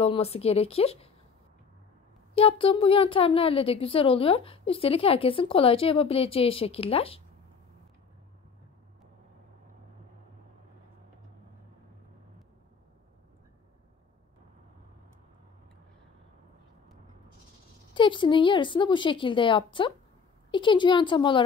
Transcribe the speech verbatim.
olması gerekir. Yaptığım bu yöntemlerle de güzel oluyor. Üstelik herkesin kolayca yapabileceği şekiller. Tepsinin yarısını bu şekilde yaptım. İkinci yöntem olarak